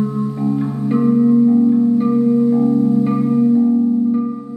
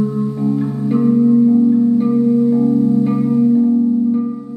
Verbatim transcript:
(no speech)